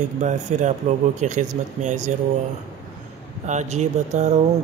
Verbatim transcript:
एक बार फिर आप लोगों की खिदमत में हाजिर हुआ। आज ये बता रहा हूँ